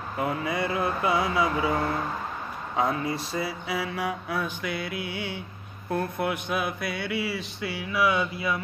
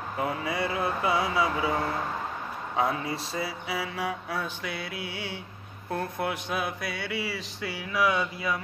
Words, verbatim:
το νερό θα να βρω. Αν είσαι ένα αστέρι που φως θα φέρει στην άδεια